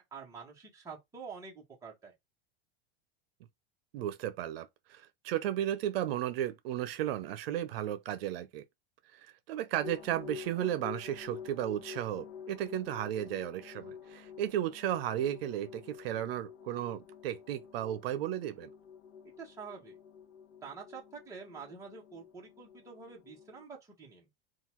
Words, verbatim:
আর মানসিক স্বাস্থ্যও অনেক উপকার দেয়। বুঝতে পারলাম। ছোট বিরতি বা মনোযোগ অনুশীলন আসলেই ভালো কাজে লাগে। তবে কাজের চাপ বেশি হলে মানসিক শক্তি বা উৎসাহ এটা কিন্তু হারিয়ে যায় অনেক সময়। এই যে উৎসাহ হারিয়ে গেলে এটা কি ফেরানোর কোনো টেকনিক বা উপায় বলে দিবেন? এটা স্বাভাবিক। টানা চাপ থাকলে মাঝে মাঝে পর- পরিকল্পিতভাবে বিশ্রাম বা ছুটি নিন।